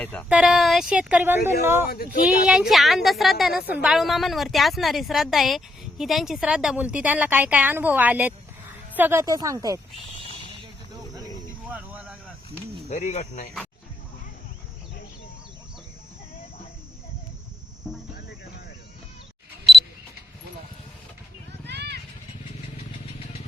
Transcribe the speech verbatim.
तर शेतकरी बंधूंनो, ही यांची अंधश्रद्धा नसून बाळूमामांवरती असणारी श्रद्धा आहे. ही त्यांची श्रद्धा बोलती. त्यांना काय काय अनुभव आलेत सगळं ते सांगतायत. खरी घटना आहे.